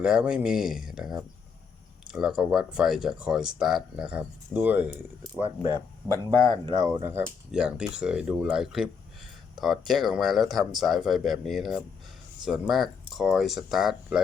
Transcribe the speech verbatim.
แล้วไม่มีนะครับเราก็วัดไฟจากคอยสตาร์ทนะครับด้วยวัดแบบบ้านๆเรานะครับอย่างที่เคยดูหลายคลิปถอดแจ็คออกมาแล้วทำสายไฟแบบนี้นะครับส่วนมากคอยสตาร์ทห